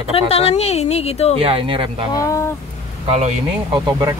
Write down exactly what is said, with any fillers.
Rem tangannya ini gitu? Iya, ini rem tangan. Oh. Kalau ini auto brake